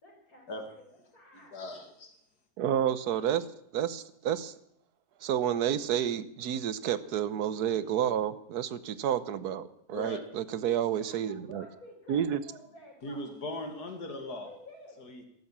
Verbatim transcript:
Oh, so that's that's that's so when they say Jesus kept the Mosaic law, that's what you're talking about, right? Correct. Because they always say that, like, Jesus. He was born under the law, so he